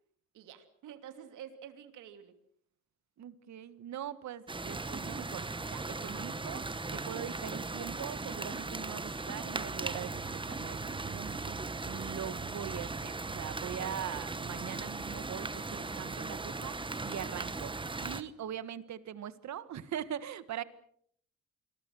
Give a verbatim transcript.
y ya. Entonces es, es increíble. Ok, no, pues es mejor. Te puedo dedicar un tiempo, seguramente me va a gustar y me voy a lo voy a hacer. O sea, voy a mañana mismo voy a hacer una ropa y arranco. Y obviamente te muestro para